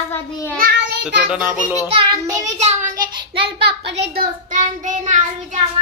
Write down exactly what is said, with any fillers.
ਵਧੀਆ ਤੇ ਤੁਹਾਡਾ ਨਾਮ ਬੋਲੋ। ਕੰਮ ਤੇ ਵੀ ਜਾਵਾਂਗੇ ਨਾਲ ਪਾਪਾ ਦੇ ਦੋਸਤਾਂ ਦੇ ਨਾਲ ਵੀ ਜਾਵਾਂਗੇ।